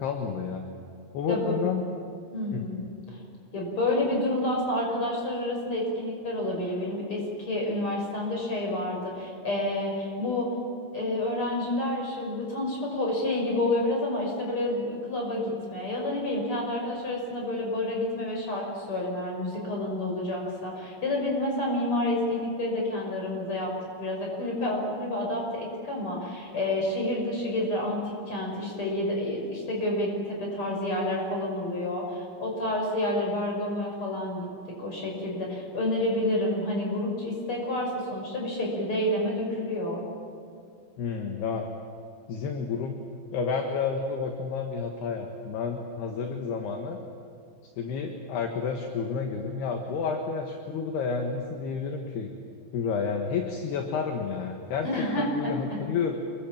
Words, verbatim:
Kalmadı ya. O Ya, bö- ondan Hı. Hı. Ya böyle bir durumda aslında arkadaşlar arasında etkinlikler olabilir. Benim eski üniversitemde şey vardı. Ee, bu e, öğrenciler şu- bu tanışma to- şeyi gibi oluyor biraz ama işte böyle klaba gitme ya da ne bileyim kendi arkadaşlar arasında böyle bara gitme ve şarkı söyleme eğer müzik alanında olacaksa. Ya da biz mesela mimari etkinlikleri de kendi aramızda yaptık biraz da kulübe kulübe adapte ettik ama e, şehir dışı geziler, antik kent işte yedi, işte Göbekli Tepe tarzı yerler falan oluyor. O tarz yerlere Bergamo'ya falan gittik o şekilde. Önerebilirim. Hani grupça istek varsa sonuçta bir şekilde eyleme dökülüyor. Hmm, ya bizim grup ya ben birazcık o bakımdan bir hata yaptım. Ben hazırlık zamanı işte bir arkadaş grubuna girdim. Ya bu arkadaş grubu da yani nasıl diyebilirim ki Kübra, yani hepsi yatar mı ya? Gerçekten böyle hatırlıyorum.